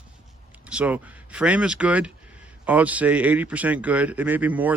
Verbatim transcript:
So frame is good. I would say eighty percent good. It may be more